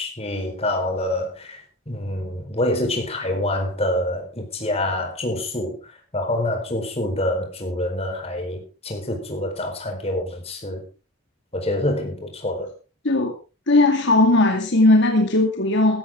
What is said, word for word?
去到了，嗯，我也是去台湾的一家住宿，然后那住宿的主人呢还亲自煮了早餐给我们吃，我觉得是挺不错的。就对呀、好暖心啊！那你就不用